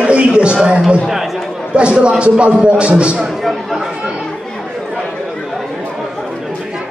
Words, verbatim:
Aegis family. Best of luck to both boxers.